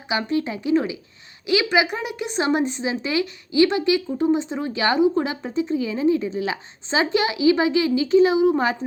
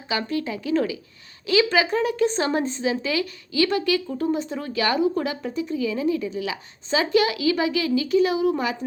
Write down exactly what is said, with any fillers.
Complete ಆಗಿ ನೋಡಿ. ಈ ಪ್ರಕರಣಕ್ಕೆ ಸಂಬಂಧಿಸಿದಂತೆ ಈ ಬಗ್ಗೆ ಕುಟುಂಬಸ್ಥರು ಯಾರೂ ಕೂಡ ಪ್ರತಿಕ್ರಿಯೆಯನ್ನು ನೀಡಿರಲಿಲ್ಲ. ಸದ್ಯ ಈ ಬಗ್ಗೆ ನಿಖಿಲ್ ಅವರು ಮಾತನಾಡಿ